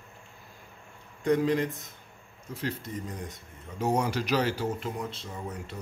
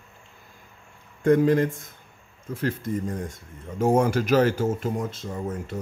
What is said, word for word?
ten minutes to fifteen minutes. I don't want to dry it out too much, so I'm going to